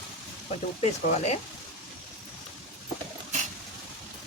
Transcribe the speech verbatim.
కొంచెం ఉప్పు వేసుకోవాలి.